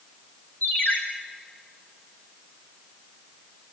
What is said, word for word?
(no speech)